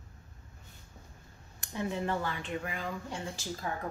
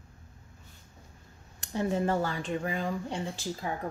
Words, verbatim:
And then the laundry room and the two car garage.